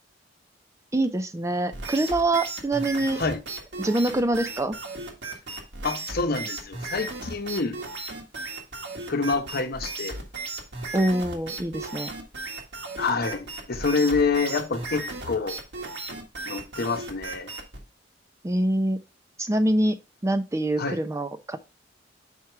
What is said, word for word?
いいですね。車はちなみにはい。自分の車ですか？あ、そうなんですよ。最近、車を買いまして、おお、いいですね。はい。で、それで、やっぱ結構乗ってますね。えー、ちなみになんていうはい。車を買っ